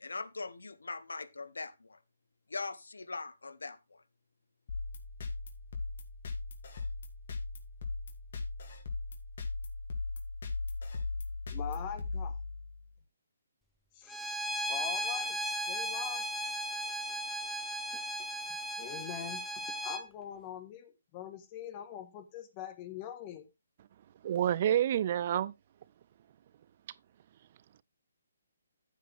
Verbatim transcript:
And I'm going to mute my mic on that one. Y'all see lie on that one. My God. All right. Amen. I'm going on mute. Bernstein, I'm going to put this back in your hand. Well, hey now.